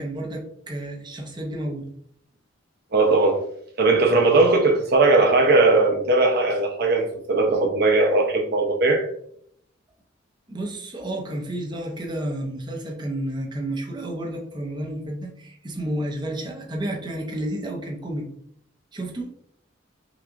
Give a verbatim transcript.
كان برضك آه، الشخصيات دي موجودة. اه طبعا. طب انت في رمضان كنت بتتفرج على حاجة، متابع حاجة حاجة مسلسلات رمضانية أو أفلام رمضانية؟ بص، اه كان في ظهر كده مسلسل كان كان مشهور قوي برضك في رمضان اللي فات ده، اسمه اشغال شقة. تابعته يعني، كان لذيذ قوي، كان كوميدي. شفته؟